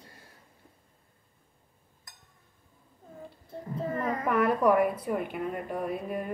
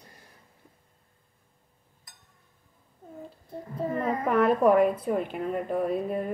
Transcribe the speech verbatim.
പാൽ കുറച്ച് ഒഴിക്കണം കേട്ടോ. ഇതിൻ്റെ ഒരു